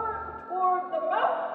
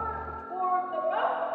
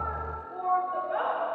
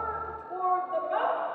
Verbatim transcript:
For the mountain.